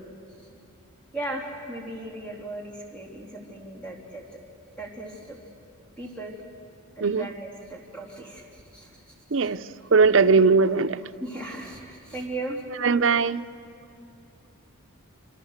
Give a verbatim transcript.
Yeah, maybe real war is creating something that that that helps the people rather than Mhm. just the trophies. Yes, couldn't agree more than that. Yeah. Thank you. Bye bye.